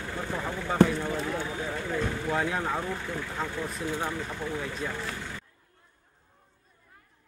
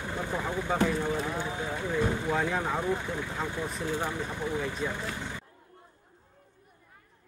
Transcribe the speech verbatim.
marka waxa ugu baaqaynaa waalidiinta inay waaniyaan caruurta imtixaankooda si nidaam iyo xaq u hagaajiyaan